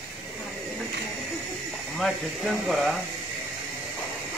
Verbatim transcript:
అమ్మాయి చెక్ చేసుకోరా.